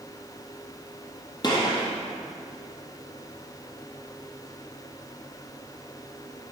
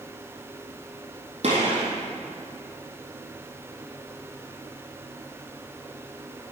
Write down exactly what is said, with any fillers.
(no speech)